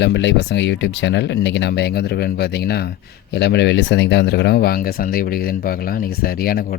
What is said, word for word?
இளம்பிள்ளை பசங்க YouTube channel. இன்றைக்கி நம்ம எங்கே வந்துருக்கோன்னு பார்த்தீங்கன்னா இளம்பிள்ளை வெள்ளி சந்தைக்கு தான் வந்துருக்கிறோம். வாங்க சந்தை எப்படி இருக்குதுன்னு பார்க்கலாம். இன்றைக்கி சரியான